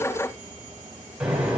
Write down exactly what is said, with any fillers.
(no speech)